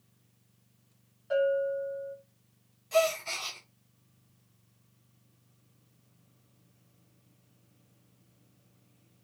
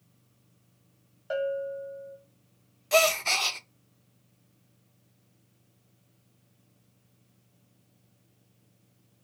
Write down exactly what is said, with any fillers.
(no speech)